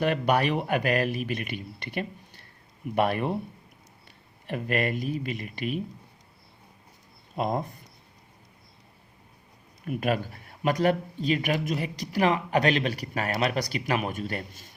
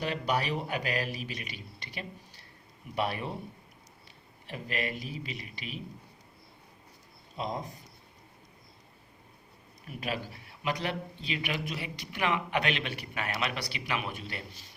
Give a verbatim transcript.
Bio availability, ठीक है, bio availability of drug, मतलब ये ड्रग जो है कितना अवेलेबल कितना है, हमारे पास कितना मौजूद है।